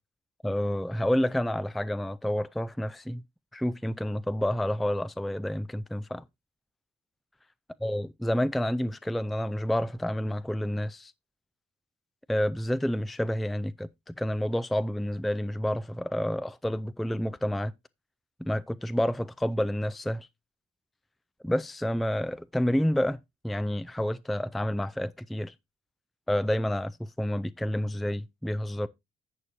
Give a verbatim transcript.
أه هقول لك أنا على حاجة أنا طورتها في نفسي. شوف يمكن نطبقها على حوار العصبية ده، يمكن تنفع. أه زمان كان عندي مشكلة إن أنا مش بعرف أتعامل مع كل الناس، أه بالذات اللي مش شبهي. يعني كانت كان الموضوع صعب بالنسبة لي، مش بعرف أه أختلط بكل المجتمعات. ما كنتش بعرف أتقبل الناس سهل. بس أما تمرين بقى، يعني حاولت أتعامل مع فئات كتير. أه دايما أشوف هما بيتكلموا إزاي، بيهزروا.